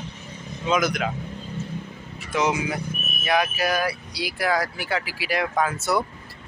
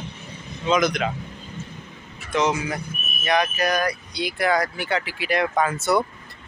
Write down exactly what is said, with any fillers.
वडोदरा। तो यहाँ का एक आदमी का टिकट है पाँच सौ